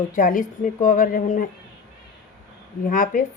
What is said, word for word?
तो चालीस में को अगर जब हमने यहाँ पे